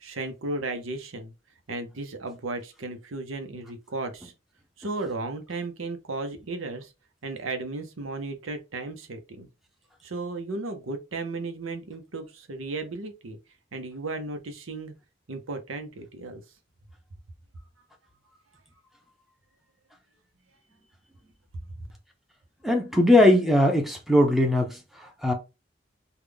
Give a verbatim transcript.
synchronization, and this avoids confusion in records. So wrong time can cause errors, and admins monitor time setting. So you know good time management improves reliability, and you are noticing important details. And today I uh, explored Linux. Uh,